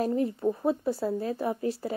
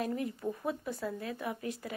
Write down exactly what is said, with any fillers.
sandwich बहुत पसंद है, तो आप इस तरह